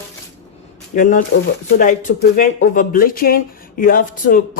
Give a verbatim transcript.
You're not over, so that to prevent over bleaching, you have to